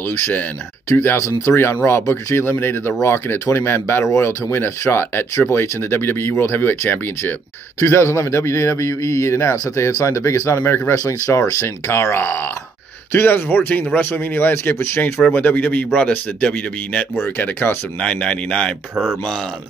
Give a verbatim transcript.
Evolution. two thousand three on Raw, Booker T eliminated The Rock in a twenty-man battle royal to win a shot at Triple H in the W W E World Heavyweight Championship. two thousand eleven, W W E announced that they had signed the biggest non-American wrestling star, Sin Cara. two thousand fourteen, the wrestling media landscape was changed forever when W W E brought us the W W E Network at a cost of nine ninety-nine per month.